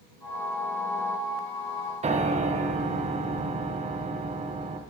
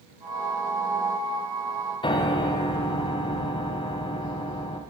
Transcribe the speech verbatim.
(no speech)